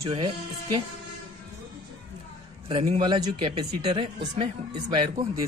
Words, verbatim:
जो है इसके रनिंग वाला जो कैपेसिटर है उसमें इस वायर को दे